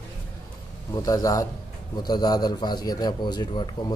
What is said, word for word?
मुतज़ाद मुतज़ाद अल्फाज कहते हैं अपोजिट वर्ड को।